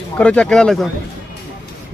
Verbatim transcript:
ਕਰੋ ਚੱਕ ਲੈ ਲਾਇਸੈਂਸ।